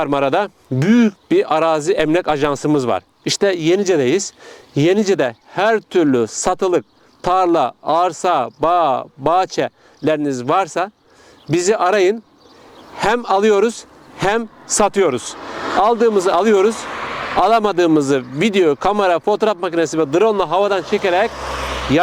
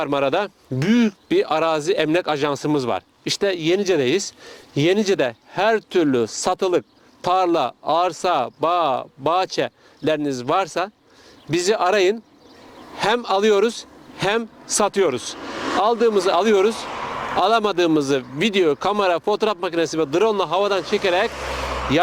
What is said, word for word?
Marmara'da büyük bir arazi emlak ajansımız var. İşte Yenice'deyiz. Yenice'de her türlü satılık tarla, arsa, bağ, bahçeleriniz varsa bizi arayın. Hem alıyoruz hem satıyoruz. Aldığımızı alıyoruz. Alamadığımızı video, kamera, fotoğraf makinesi ve drone ile havadan çekerek